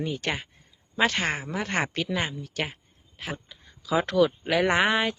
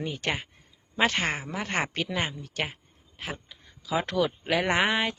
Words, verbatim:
นี่จ้ะมาถามมาถาปิดน้ำนี่จ้ะขอโทษหลายๆ